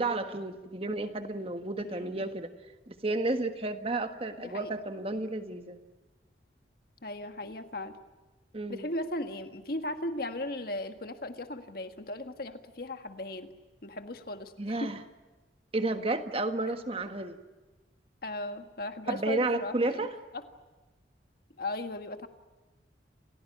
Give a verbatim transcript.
على طول تجيبيها من اي حد موجوده تعمليها وكده، بس هي الناس بتحبها اكتر، دي الاجواء حقيقة. بتاعت رمضان دي لذيذه. ايوه حقيقة فعلا. امم بتحبي مثلا ايه في ساعات ناس بيعملوا ال- الكنافة انتي اصلا ما بتحبهاش، كنت اقولك مثلا يحطوا فيها حبهان، ما بحبوش خالص. ايه ده؟ ايه ده بجد؟ اول مره اسمع عنها دي. اه ما بحبهاش حبهان خالص على بصراحة الكنافه؟ يعني. ايوه بيبقى